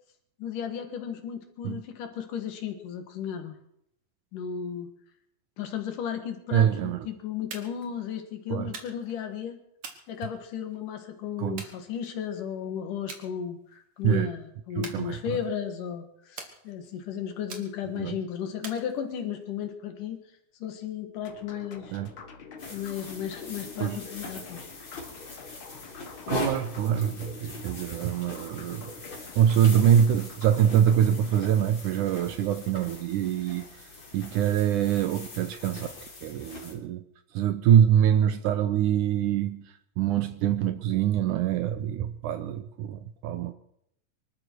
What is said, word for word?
no dia a dia acabamos muito por Hum. ficar pelas coisas simples a cozinhar, não é? Não, nós estamos a falar aqui de É, pratos é verdade. tipo muito bons, isto e aquilo, mas Claro. depois no dia a dia acaba por ser uma massa com Com salsichas ou um arroz com, com, é, uma- aquilo com- que é com umas mais fácil. febras ou assim, fazemos coisas um bocado mais Exato. simples. Não sei como é que é contigo, mas pelo menos por aqui são assim pratos mais, É. mais, mais, mais Pois. práticos e rápidos. Claro, claro. Quer dizer, é uma, uma pessoa também que já tem tanta coisa para fazer, não é? Depois já chega ao final do dia e, e quer, é, ou quer descansar, quer é, fazer tudo menos estar ali um monte de tempo na cozinha, não é? Ali ocupado com, com alguma